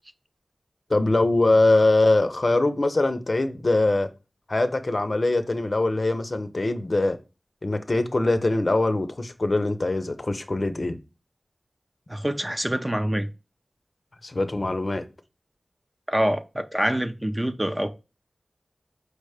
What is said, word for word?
طب لو آه، خيروك مثلا تعيد آه، حياتك العملية تاني من الأول، اللي هي مثلا تعيد آه، إنك تعيد كلية تاني من الأول وتخش الكلية اللي أنت عايزها، تخش كلية إيه؟ هاخدش حاسبات ومعلومات. حسابات ومعلومات. اه اتعلم كمبيوتر او